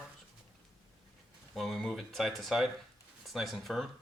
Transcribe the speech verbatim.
when we move it side to side, it's nice and firm.